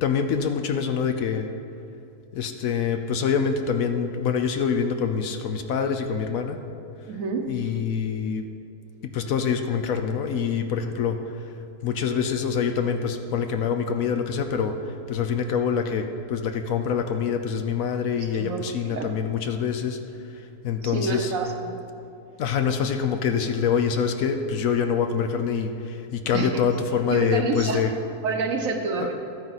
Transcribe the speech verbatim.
también pienso mucho en eso, ¿no? De que, este, pues obviamente también, bueno, yo sigo viviendo con mis, con mis padres y con mi hermana, uh-huh. y, y pues todos ellos comen carne, ¿no? Y, por ejemplo, muchas veces, o sea, yo también, pues, ponle que me hago mi comida o lo que sea, pero, pues, al fin y al cabo, la que, pues, la que compra la comida, pues, es mi madre, y ella cocina también muchas veces, entonces... Sí, no es fácil. Ajá, no es fácil como que decirle, oye, ¿sabes qué? Pues yo ya no voy a comer carne y, y cambia toda tu forma de, organiza, pues, de... Organiza tu